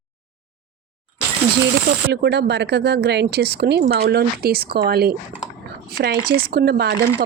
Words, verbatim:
జీడిపప్పులు కూడా బరకగా గ్రైండ్ చేసుకుని బౌల్లోకి తీసుకోవాలి. ఫ్రై చేసుకున్న బాదం